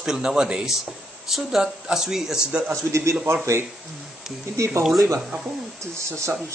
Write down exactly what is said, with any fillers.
still nowadays, so that as we as the, as we develop our faith, mm-hmm. hindi pa huli ba? Ako sa, sa